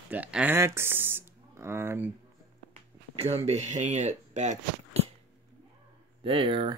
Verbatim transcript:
the axe, I'm gonna be hanging it back there.